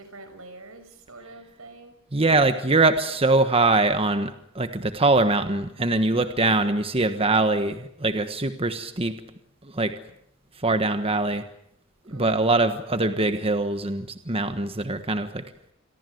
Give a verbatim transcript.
different layers sort of thing? Yeah, like you're up so high on like the taller mountain, and then you look down and you see a valley, like a super steep, like far down valley, but a lot of other big hills and mountains that are kind of like